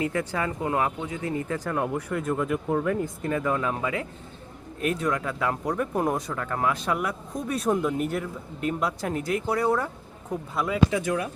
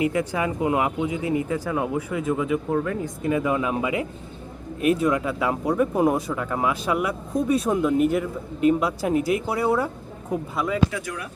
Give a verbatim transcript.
নিতে চান, কোনো আপু যদি নিতে চান অবশ্যই যোগাযোগ করবেন স্ক্রিনে দেওয়া নাম্বারে। এই জোড়াটার দাম পড়বে পনেরোশো টাকা। মাশাআল্লাহ খুবই সুন্দর, নিজের ডিম বাচ্চা নিজেই করে ওরা, খুব ভালো একটা জোড়া।